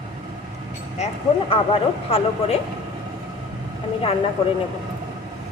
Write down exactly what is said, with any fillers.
এখন আবারও ভালো করে আমি রান্না করে নেব।